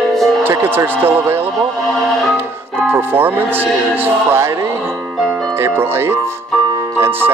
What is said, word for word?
Tickets are still available. The performance is Friday, April eighth, and